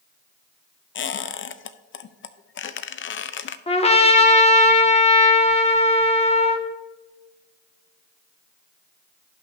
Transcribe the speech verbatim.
(no speech)